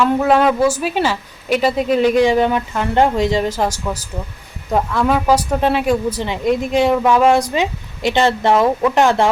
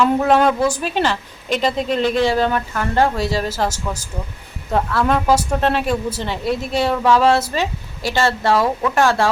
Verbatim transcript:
আমগুলো আমার বসবে কি না, এটা থেকে লেগে যাবে, আমার ঠান্ডা হয়ে যাবে, শ্বাসকষ্ট। তো আমার কষ্টটা না কেউ বুঝে না। এইদিকে ওর বাবা আসবে, এটা দাও ওটা দাও।